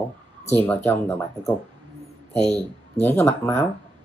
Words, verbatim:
chìm vào trong động mạch tử cung. Thì những cái mạch máu